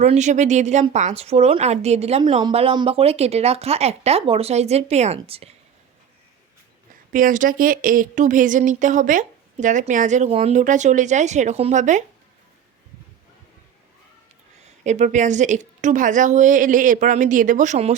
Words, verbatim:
ফোড়ন হিসেবে দিয়ে দিলাম পাঁচ ফোড়ন আর দিয়ে দিলাম লম্বা লম্বা করে কেটে রাখা একটা বড় সাইজের পেঁয়াজ। পেঁয়াজটাকে একটু ভেজে নিতে হবে যাতে পেঁয়াজের গন্ধটা চলে যায় সেরকমভাবে। এরপর পেঁয়াজটা একটু ভাজা হয়ে এলে এরপর আমি দিয়ে দেবো সমস্ত